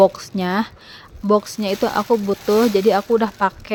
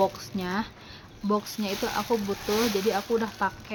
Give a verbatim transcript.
boxnya boxnya itu aku butuh, jadi aku udah pakai